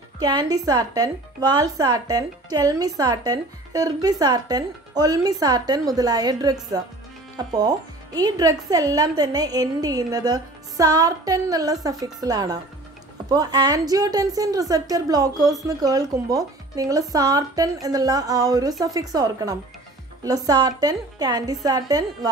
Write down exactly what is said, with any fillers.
Candy sartan, wall sartan, telmisartan, irbisartan, olmisartan മുതലായ drugs. അപ്പോൾ ഈ ഡ്രഗ്സ് എല്ലാം തന്നെ എൻഡ് ചെയ്യുന്നത് സാർട്ടൻ എന്നുള്ള സഫിക്സിലാണ്. അപ്പോൾ ആൻജിയോടെൻസിൻ റിസപ്റ്റർ ബ്ലോക്കേഴ്സ് എന്ന് കേൾക്കുമ്പോൾ നിങ്ങൾ സാർട്ടൻ എന്നുള്ള ആ ഒരു സഫിക്സ് ഓർക്കണം. ലൊസാർട്ടൻ, കാൻഡിസാർട്ടൻ,